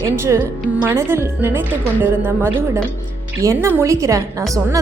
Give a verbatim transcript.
என்று மனதில் நினைத்து கொண்டிருந்த மதுவிடம், என்ன முழிக்கிற, நான் சொன்ன